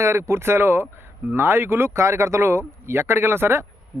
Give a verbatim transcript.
గారికి పూర్తి స్థాయిలో నాయకులు కార్యకర్తలు ఎక్కడికి వెళ్ళినా సరే